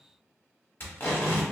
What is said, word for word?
(no speech)